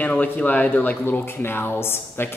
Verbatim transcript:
Anomaculi, they're like little canals that